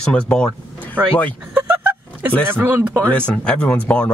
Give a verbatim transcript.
was born. Right. Right. Isn't listen, everyone born? Listen, everyone's born.